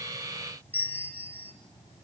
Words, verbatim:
(no speech)